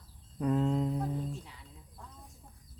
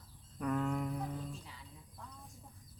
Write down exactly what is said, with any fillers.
อืม